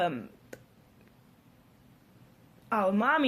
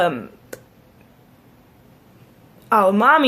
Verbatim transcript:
Um, oh, mommy.